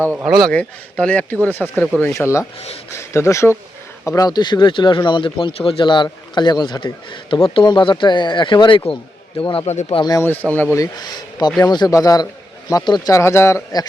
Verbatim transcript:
ভালো লাগে তাহলে একটি করে সাবস্ক্রাইব করবেন ইনশাল্লাহ। তো দর্শক আপনারা অতি শীঘ্রই চলে আসুন আমাদের পঞ্চগড় জেলার কালিয়াগঞ্জ হাটে। তো বর্তমান বাজারটা একেবারেই কম, যেমন আপনাদের পাবনা আমচ আমরা বলি পাবনা আমচের বাজার মাত্র চার হাজার